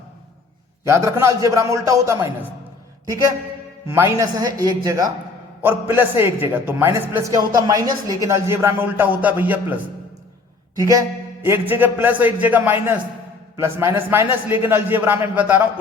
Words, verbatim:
याद रखना अलजेब्रा में उल्टा होता माइनस, ठीक है। माइनस है एक जगह और प्लस है एक जगह, तो माइनस प्लस क्या होता माइनस, लेकिन अलजेब्रा में उल्टा होता भैया प्लस, ठीक है। एक जगह प्लस और एक जगह माइनस, प्लस माइनस माइनस, लेकिन अलजेब्रा में बता रहा हूं